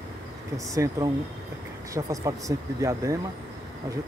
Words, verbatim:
que é centro, um, que já faz parte do centro de Diadema. A gente